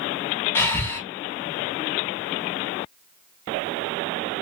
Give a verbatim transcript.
(no speech)